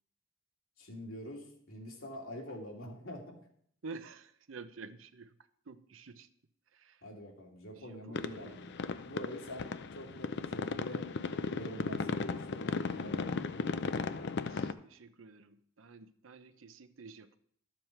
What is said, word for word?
Çin diyoruz. Hindistan'a ayıp oldu ama. Yapacak bir şey yok. Çok güçlü ciddi. Hadi bakalım. Japonya mı Japonya. İran mı? Burayı sen çok net bir şekilde doğrudan sayıyorsun. Tebrik ederim. Teşekkür ederim. Ben, bence kesinlikle Japon.